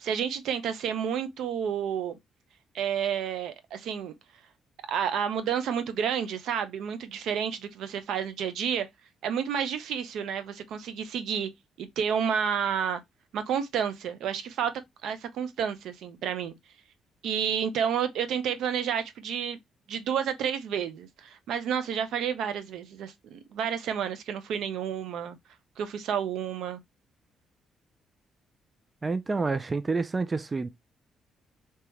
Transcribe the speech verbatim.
Se a gente tenta ser muito, é, assim, a, a mudança é muito grande, sabe? Muito diferente do que você faz no dia a dia, é muito mais difícil, né? Você conseguir seguir e ter uma, uma constância. Eu acho que falta essa constância, assim, pra mim. E então eu, eu tentei planejar, tipo, de, de duas a três vezes. Mas, nossa, eu já falhei várias vezes. As- Várias semanas que eu não fui nenhuma, que eu fui só uma. É, então, eu achei interessante a sua